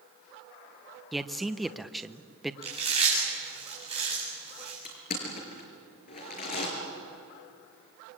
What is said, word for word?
He had seen the abduction, but...